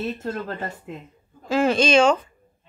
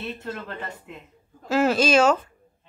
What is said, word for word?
이 들어받았을 때. 응, 이요.